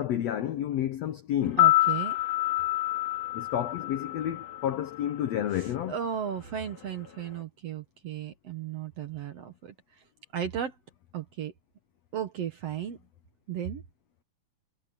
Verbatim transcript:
biryani, you need some steam. Okay. The stock is basically for the steam to generate, you know. Oh, fine, fine, fine. Okay, okay. I'm not aware of it. I thought, okay, okay, fine. Then.